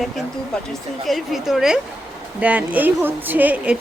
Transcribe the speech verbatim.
কিন্তু বাটার সিল্কের ভিতরে দেন এই হচ্ছে